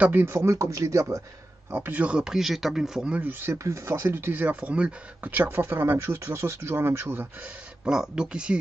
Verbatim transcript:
établi une formule, comme je l'ai dit à, à plusieurs reprises, j'ai établi une formule. C'est plus facile d'utiliser la formule que de chaque fois faire la même chose. De toute façon, c'est toujours la même chose. Hein. Voilà, donc ici,